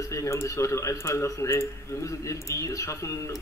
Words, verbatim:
Deswegen haben sich Leute einfallen lassen, hey, wir müssen irgendwie es schaffen,